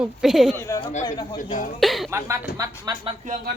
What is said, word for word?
เป๊ะมัดมัดมัดมัดมัดเครื่องก่อน